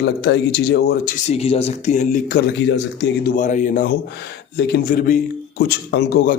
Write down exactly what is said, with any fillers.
लगता है कि चीज़ें और अच्छी सीखी जा सकती हैं, लिख कर रखी जा सकती है कि दोबारा ये ना हो, लेकिन फिर भी कुछ अंकों का